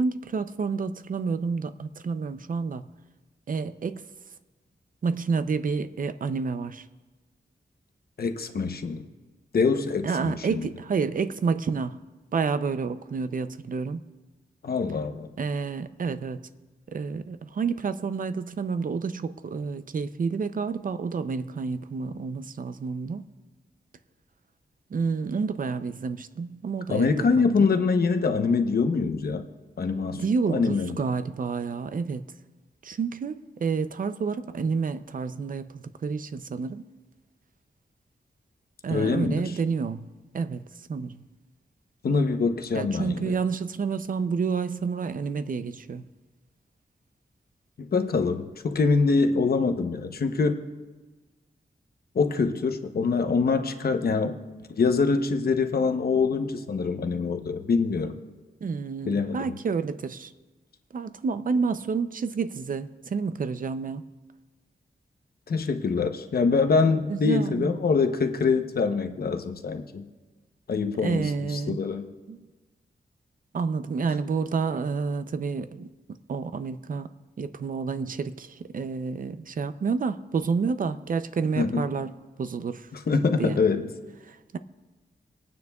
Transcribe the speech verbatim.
hangi platformda hatırlamıyordum da hatırlamıyorum şu anda. E, Ex Machina diye bir e, anime var. Ex Machina. Deus Ex Aa, Machina. ek- hayır, Ex Machina. Bayağı böyle okunuyor diye hatırlıyorum. Allah Allah. E, evet evet. E, hangi platformdaydı hatırlamıyorum da o da çok e, keyifliydi ve galiba o da Amerikan yapımı olması lazım onun da. Hmm, onu da bayağı bir izlemiştim ama o da evde Amerikan kaldı. yapımlarına yine de anime diyor muyuz ya? Animasyon, anime. Diyoruz galiba ya, evet. Çünkü e, tarz olarak anime tarzında yapıldıkları için sanırım e, Öyle öyle midir? deniyor. Evet sanırım. Buna bir Ya bakacağım ben çünkü yine. yanlış hatırlamıyorsam Blue Eye Samurai anime diye geçiyor. Bir bakalım. Çok emin de olamadım ya. Çünkü o kültür, onlar onlar çıkar yani yazarı, çizeri falan o olunca sanırım anime oluyor. Bilmiyorum. Hmm, Bilemedim. belki öyledir. Ha, tamam, animasyon çizgi dizi. Seni mi kıracağım ya? Teşekkürler. Yani ben, ben değil Rica tabii ama orada k- kredi vermek lazım sanki. Ayıp olmasın Ee, ustalara. Anladım. Yani burada e, tabii o Amerika yapımı olan içerik e, şey yapmıyor da bozulmuyor da gerçek anime yaparlar bozulur diye. Evet.